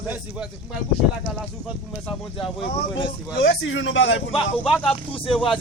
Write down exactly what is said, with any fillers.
Merci, voisin. Moi, boucher la calasse, vous faites pour me ça monter à vous. Yo, si je ne pas pour ou pas tout c'est voisin.